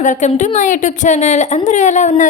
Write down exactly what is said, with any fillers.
Welcome to my YouTube channel. అందరూ ఎలా ఉన్నారు?